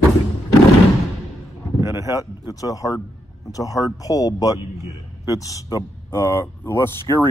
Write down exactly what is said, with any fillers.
and it had it's a hard it's a hard pull, but it's a, uh, less scary.